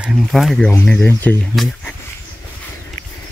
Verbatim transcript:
Không phá cái gòn này để làm chi không biết.